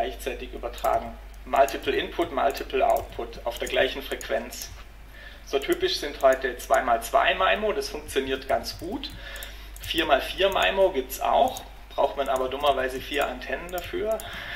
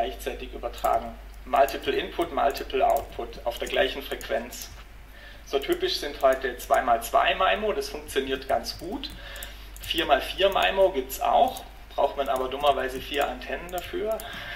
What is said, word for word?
gleichzeitig übertragen. Multiple Input, Multiple Output auf der gleichen Frequenz. So typisch sind heute zwei mal zwei MIMO, das funktioniert ganz gut. vier mal vier MIMO gibt es auch, braucht man aber dummerweise vier Antennen dafür.